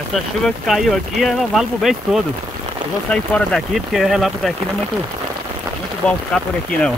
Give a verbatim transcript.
Essa chuva que caiu aqui, ela vale pro mês todo. Eu vou sair fora daqui, porque o relâmpago daqui não é muito, muito bom ficar por aqui não.